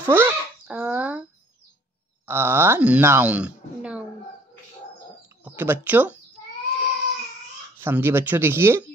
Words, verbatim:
a a noun noun okay बच्चों, समझिए बच्चों, देखिए